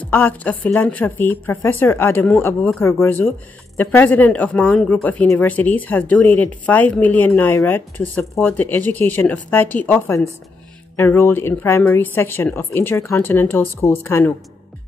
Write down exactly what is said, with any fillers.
act of philanthropy, Professor Adamu Abubakar Gwarzo, the president of Maun Group of Universities, has donated five million naira to support the education of thirty orphans enrolled in primary section of Intercontinental Schools, Kano.